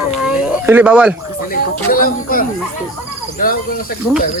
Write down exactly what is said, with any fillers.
Pili bawal.